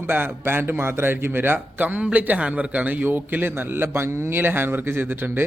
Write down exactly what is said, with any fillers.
Pant മാത്രമായിരിക്കും വരിക. Complete hand വർക്കാണ്. യോക്കിൽ നല്ല ഭംഗിയിലെ ഹാൻഡ് വർക്ക് ചെയ്തിട്ടുണ്ട്.